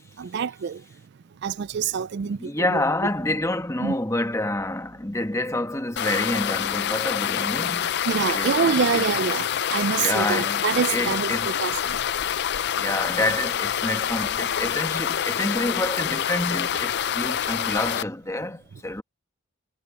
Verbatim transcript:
And that will, as much as South Indian people would be. Yeah, they don't know, but uh, there, there's also this variant on Kolkata biryani. Yeah, Which oh yeah, yeah, yeah. I must say yeah, that. That is it, that is it, super awesome. yeah, that is it's made from it's essentially essentially what's the difference is it's used from gulab jal there. It's a